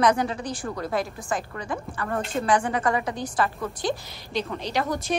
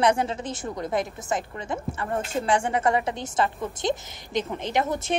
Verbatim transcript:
ম্যাজেন্টাটা দিয়ে শুরু করি ভাই, এটা একটু সাইড করে দেন। আমরা হচ্ছে ম্যাজেন্টা কালারটা দিয়ে স্টার্ট করছি। দেখুন এটা হচ্ছে